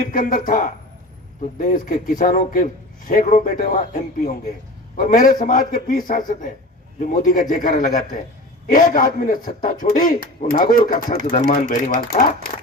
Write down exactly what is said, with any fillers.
के अंदर था तो देश के किसानों के सैकड़ों बेटे वहां एमपी होंगे और मेरे समाज के बीस सांसद हैं जो मोदी का जयकारा लगाते हैं। एक आदमी ने सत्ता छोड़ी, वो नागौर का सांसद हनुमान बेनीवाल था।